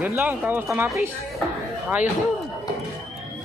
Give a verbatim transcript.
Yun lang, tapos kamatis. Ayos yun.